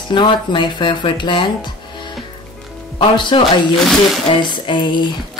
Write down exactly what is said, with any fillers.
It's not my favorite length. Also, I use it as a